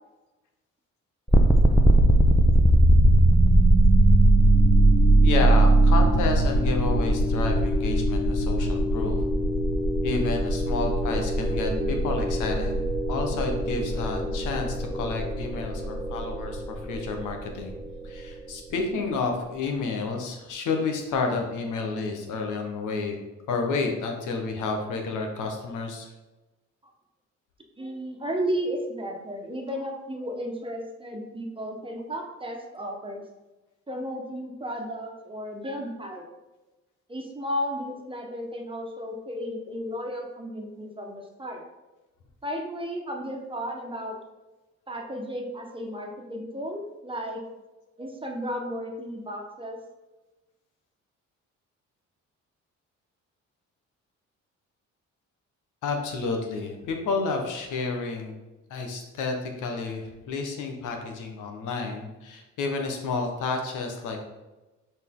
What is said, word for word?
Yeah, contests and giveaways drive engagement and social proof. Even a small prize can get people excited. Also, it gives a chance to collect emails or followers for future marketing. Speaking of emails, should we start an email list early on wait or wait until we have regular customers? Mm, early is better. Even a few interested people can help test offers, promote new products, or build hype. A small newsletter can also create a loyal community from the start. By the way, have you thought about packaging as a marketing tool, like Instagram worthy boxes? Absolutely. People love sharing aesthetically pleasing packaging online. Even small touches like